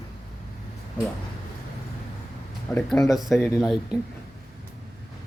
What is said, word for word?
അതാ അടുക്കളയുടെ സൈഡിനായിട്ട്